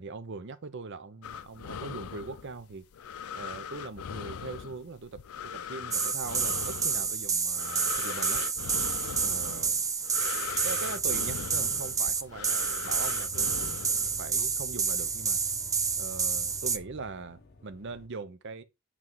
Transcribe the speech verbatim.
thì ông vừa nhắc với tôi là ông ông, ông có dùng pre-workout thì uh, tôi là một người theo xu hướng là tôi tập tôi tập gym tập thể thao là ít khi nào tôi dùng uh, supplement lắm. Uh, cái cái là tùy nha, không phải không phải là bảo ông là tôi phải không dùng là được, nhưng mà uh, tôi nghĩ là mình nên dùng cái